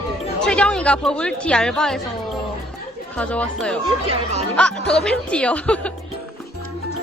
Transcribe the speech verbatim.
채경이가 버블티 알바에서 가져왔어요. 버블티 알바 아니야? 아, 그거 팬티요.